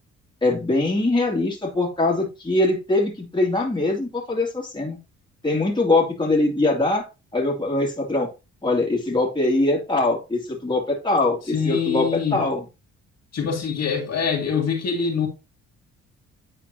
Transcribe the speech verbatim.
É bem realista por causa que ele teve que treinar mesmo para fazer essa cena. Tem muito golpe quando ele ia dar, aí meu esse patrão, olha, esse golpe aí é tal, esse outro golpe é tal, esse outro golpe é Sim. tal. Tipo assim, que é, é, eu vi que ele no